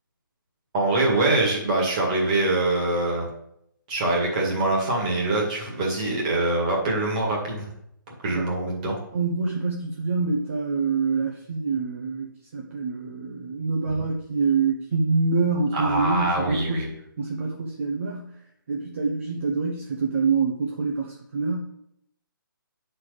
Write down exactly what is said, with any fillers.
En vrai, ouais, j'ai- bah, je suis arrivé, euh, je suis arrivé quasiment à la fin, mais là, tu, vas-y, euh, rappelle-le-moi rapide pour que je me remette dedans. En gros, je sais pas si tu te souviens, mais t'as euh, la fille euh, qui s'appelle euh, Nobara qui, euh, qui meurt, entre guillemets. On sait Ah pas oui, trop oui. si, on sait pas trop si elle meurt. Et puis t'as Yuji Itadori qui se fait totalement euh, contrôler par Sukuna.